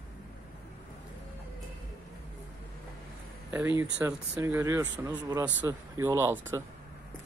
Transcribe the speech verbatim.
Evin yükseltisini görüyorsunuz. Burası yol altı.